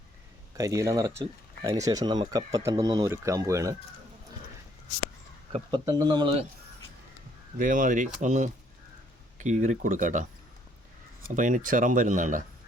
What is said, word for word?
കരിയില നിറച്ചു. അതിനുശേഷം നമ്മൾ കപ്പത്തണ്ടൊന്ന് ഒരുക്കാൻ പോവുകയാണ്. കപ്പത്തണ്ട് നമ്മൾ ഇതേമാതിരി ഒന്ന് കീറി കൊടുക്കാം കേട്ടോ. അപ്പോൾ അതിന് ചിറം വരുന്നുണ്ട,